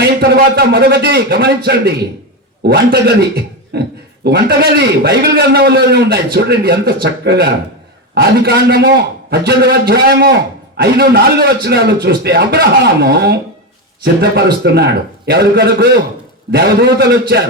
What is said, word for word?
అయిన తర్వాత మరొకటి గమనించండి, వంటగది. వంటగది బైబిల్ గ్రంథంలోనే ఉన్నాయి. చూడండి ఎంత చక్కగా. ఆది కాండము పద్దెనిమిదవ అధ్యాయము ఐదు నాలుగు వచనాలు చూస్తే అబ్రహాము సిద్ధపరుస్తున్నాడు. ఎవరి కొరకు? దేవదూతలు వచ్చారు.